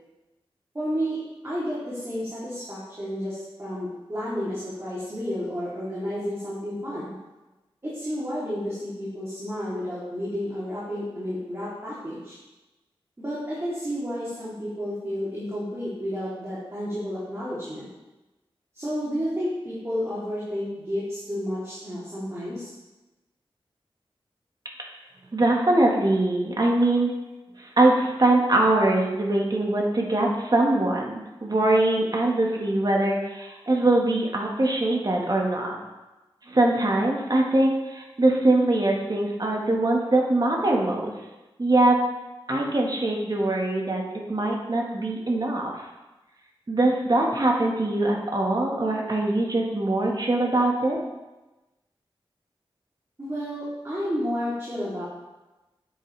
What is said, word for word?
For me, I get the same satisfaction just from planning a surprise meal or organizing something fun. It's rewarding to see people smile without needing a wrapping, I mean, wrap package. But I can see why some people feel incomplete without that tangible acknowledgement. So, do you think people overthink gifts too much uh, sometimes? Definitely. I mean, I've spent hours debating what to get someone, worrying endlessly whether it will be appreciated or not. Sometimes I think the simplest things are the ones that matter most. Yet, I can shake the worry that it might not be enough. Does that happen to you at all, or are you just more chill about it? Well, I'm more chill about